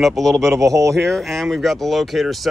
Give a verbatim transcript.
Up a little bit of a hole here, and we've got the locator set